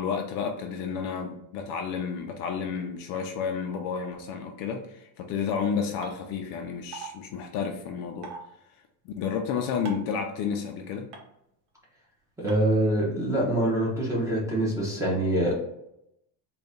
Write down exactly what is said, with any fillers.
الوقت بقى ابتديت ان انا بتعلم بتعلم شويه شويه من بابايا مثلا او كده. فابتديت اعوم بس على خفيف، يعني مش مش محترف في الموضوع. جربت مثلا تلعب تنس قبل كده؟ أه لا، ما جربتوش قبل كده التنس، بس يعني